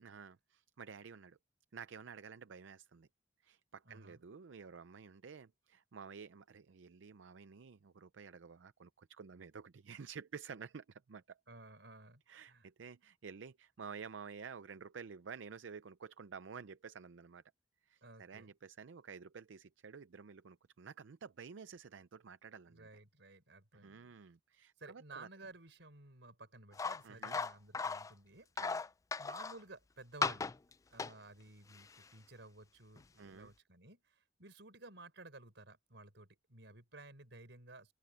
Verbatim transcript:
ఆ! మా డ్యాడీ ఉన్నాడు. నాకేమన్నా అడగాలంటే భయమేస్తుంది. పక్కన హుహు. లేదు ఎవరో అమ్మాయి ఉంటే, మావయ్య అరే! ఎళ్లి మావయ్యని ఒక రూపాయి అడగవా? కొనుక్కొచ్చుకుందాం ఏదోకటి అని చెప్పేసనన్నాననమాట. ఆ! ఆ! అయితే ఎళ్లి మావయ్య, మావయ్య ఒక రెండు రూపాయలివ్వా నేను సేవయ్య కొనుక్కొచ్చుకుంటాము అని జెప్పేసనందనమాట. సరే ఓకే. అని జెప్పేసని ఒక ఐదు రూపాయలు తీసిచ్చాడు. ఇద్దరం ఎళ్లి కొనుక్కొచ్చుకున్నాం. నాకంత భయమేసేసేది ఆయనతోటి మాట్లాడాలనంటే. రైట్. రైట్. అర్థమైంది. హ్మ్. సరే తర్వాత తర్వాత నాన్నగారి విషయం పక్కన పెడితే అది హుహు. సహజంగా అందరికీ ఉంటుంది. అవును. మామూలుగా పెద్దవాళ్ళు ఆహ్, అది మీకు టీచర్ అవ్వచ్చు, హ్మ్. వీళ్ళవ్వచ్చు కానీ, మీరు సూటిగా మాట్లాడగలుగుతారా వాళ్ళతోటి? మీ అభిప్రాయాన్ని ధైర్యంగా